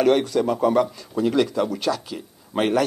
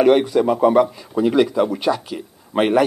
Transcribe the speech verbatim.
Aliwahi kusema kwamba kwenye kile kitabu chake My Life